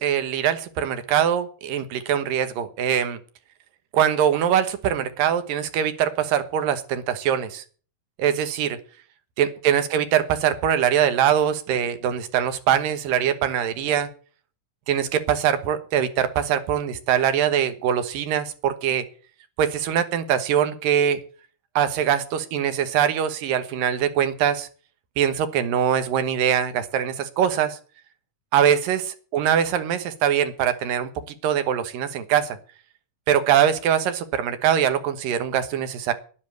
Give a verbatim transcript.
El ir al supermercado implica un riesgo. Em, cuando uno va al supermercado, tienes que evitar pasar por las tentaciones. Es decir, tien- tienes que evitar pasar por el área de helados, de donde están los panes, el área de panadería. Tienes que pasar por, evitar pasar por donde está el área de golosinas, porque pues es una tentación que hace gastos innecesarios y al final de cuentas pienso que no es buena idea gastar en esas cosas. A veces, una vez al mes está bien para tener un poquito de golosinas en casa, pero cada vez que vas al supermercado ya lo considero un gasto innecesario.